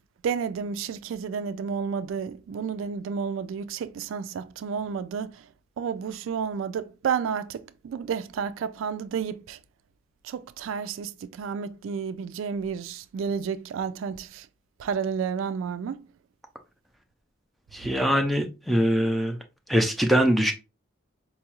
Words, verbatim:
Denedim, şirketi denedim olmadı, bunu denedim olmadı, yüksek lisans yaptım olmadı, o bu şu olmadı. Ben artık bu defter kapandı deyip çok ters istikamet diyebileceğim bir gelecek alternatif paralel evren var mı? Yani e, eskiden düş